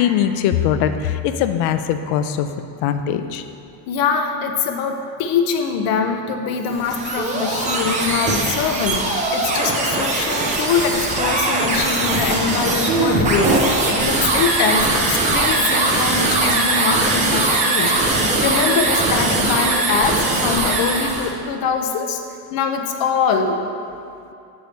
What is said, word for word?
needs your product, it's a massive cost of advantage. Yeah, it's about teaching them to be the master of machine, not the servant. It's just a social tool that explores the machine in the entire world. It's intense, it's crazy how much digital marketing has changed. Remember the standard banner ads from the early two thousands? Now it's all